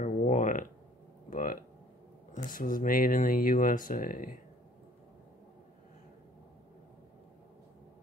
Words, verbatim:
or what, but this was made in the U S A.